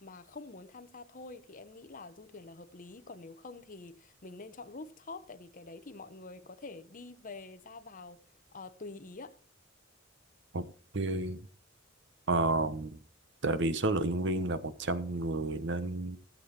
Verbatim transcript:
mà không muốn tham gia thôi thì em nghĩ là du thuyền là hợp lý. Còn nếu không thì mình nên chọn rooftop, tại vì cái đấy thì mọi người có thể đi về ra vào uh, tùy ý ạ. Ok. Ờ, tại vì số lượng nhân viên là một trăm người nên